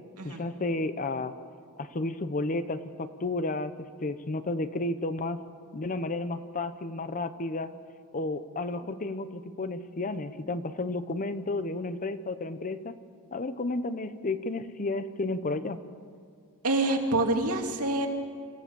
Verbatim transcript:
quizás eh, a, a subir sus boletas, sus facturas, este, sus notas de crédito más, de una manera más fácil, más rápida, o a lo mejor tienen otro tipo de necesidad, necesitan pasar un documento de una empresa a otra empresa. A ver, coméntame, este, ¿qué necesidades tienen por allá? Eh, podría ser